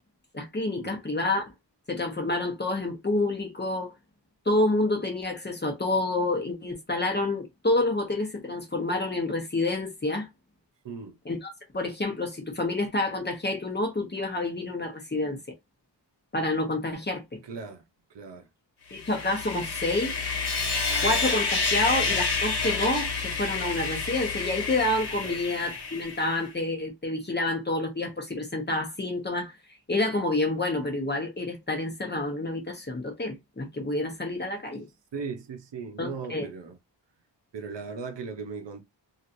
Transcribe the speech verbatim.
Las clínicas privadas se transformaron todas en público, todo el mundo tenía acceso a todo, instalaron, todos los hoteles se transformaron en residencias. Mm. Entonces, por ejemplo, si tu familia estaba contagiada y tú no, tú te ibas a vivir en una residencia para no contagiarte. Claro, claro. De hecho, acá somos seis, cuatro contagiados y las dos que no se fueron a una residencia. Y ahí te daban comida, te alimentaban, te, te vigilaban todos los días por si presentabas síntomas. Era como bien bueno, pero igual era estar encerrado en una habitación de hotel. No es que pudiera salir a la calle. Sí, sí, sí. No, Entonces, pero, pero la verdad que lo que me, con-